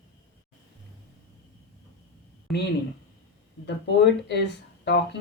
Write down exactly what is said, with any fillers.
Meaning: the poet is talking